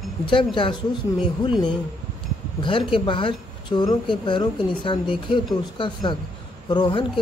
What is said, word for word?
जब जासूस मेहुल ने घर के बाहर चोरों के पैरों के निशान देखे तो उसका शक रोहन के